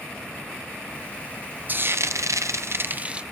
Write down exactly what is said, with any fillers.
(no speech)